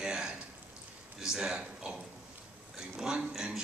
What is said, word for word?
add is that oh, a one engine